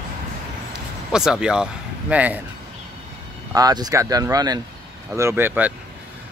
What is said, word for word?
What's up, y'all? Man, I just got done running a little bit, but